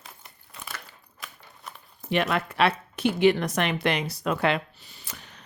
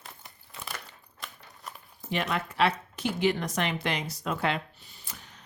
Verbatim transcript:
Yeah, I, I keep getting the same things. Okay.